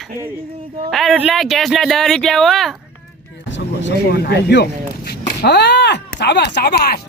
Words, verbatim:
આ રોટલા કેશ ના દસ રૂપિયા હો. હા સાબાસ સાબાસ